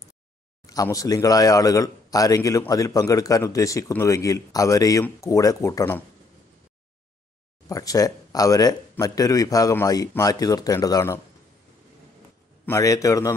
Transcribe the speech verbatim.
അമുസ്ലിങ്ങളായ ആളുകൾ ആരെങ്കിലും അതിൽ പങ്കെടുക്കാൻ ഉദ്ദേശിക്കുന്നുവെങ്കിൽ അവരെയും കൂടെ കൂട്ടണം. പക്ഷേ അവരെ മറ്റൊരു വിഭാഗമായി മാറ്റി നിർത്തേണ്ടതാണ്. മഴയെ തേടുന്ന